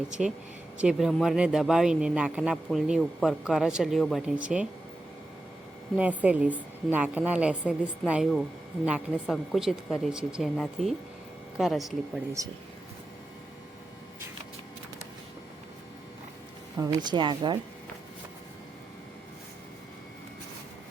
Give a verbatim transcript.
છે, જે ભ્રમરને દબાવીને નાકના પુલની ઉપર કરચલીઓ બને છે. નેસેલિસ નાકના લેસેલિસ સ્નાયુઓ નાકને સંકુચિત કરે છે, જેનાથી કરચલી પડે છે. હવે છે આગળ